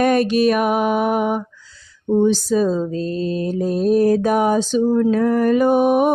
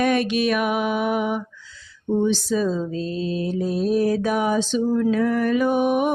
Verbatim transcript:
ਗਿਆ। ਉਸ ਵੇਲੇ ਦਾ ਸੁਣ ਲੋ